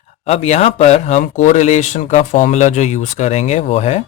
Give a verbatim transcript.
अब यहाँ पर हम कोरिलेशन का फॉर्मूला जो यूज़ करेंगे वो है